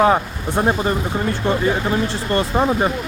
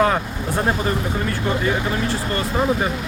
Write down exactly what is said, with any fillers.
занепаду економічного стану для